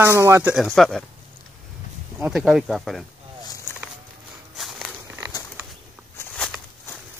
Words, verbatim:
I don't know what to... Stop that. I'll take a look off of them.